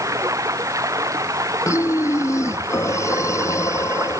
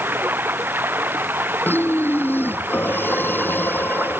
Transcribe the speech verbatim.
(no speech)